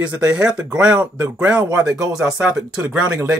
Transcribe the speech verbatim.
is that they have the ground, the ground wire that goes outside the, to the grounding and